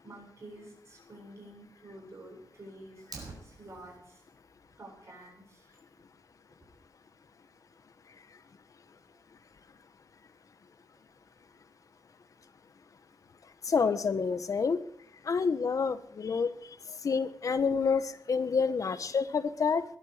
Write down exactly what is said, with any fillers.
Monkeys swinging through the trees, sloths, toucans. Sounds amazing. I love, you know, seeing animals in their natural habitat.